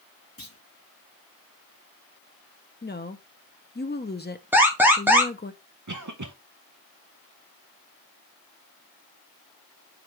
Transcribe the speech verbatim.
No, you will lose it. So you are going...